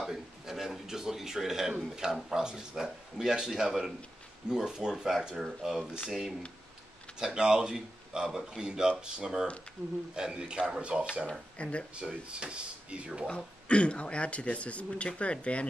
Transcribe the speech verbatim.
and then you're just looking straight ahead in the camera process of that. And we actually have a newer form factor of the same technology, uh, but cleaned up, slimmer, mm-hmm. and the camera's off center. And the, so it's, it's easier walk. I'll, I'll add to this, this particular advantage